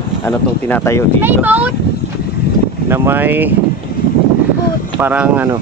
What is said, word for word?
ano tong tinatayo dito. May boat! Na may boat. Parang ano,